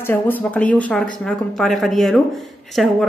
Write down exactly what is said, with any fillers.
حتى هو سبق لي وشاركت معكم الطريقه ديالو حتى هو